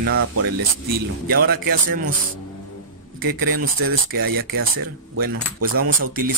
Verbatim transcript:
nada por el estilo. ¿Y ahora qué hacemos? ¿Qué creen ustedes que haya que hacer? Bueno, pues vamos a utilizar